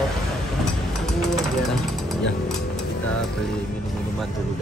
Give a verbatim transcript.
Ya, kita beli minum-minuman dulu.